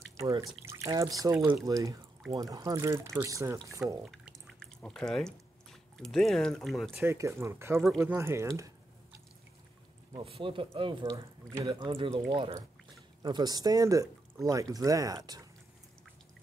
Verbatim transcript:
where it's absolutely one hundred percent full. Okay? Then I'm going to take it, I'm going to cover it with my hand. I'm going to flip it over and get it under the water. Now if I stand it like that,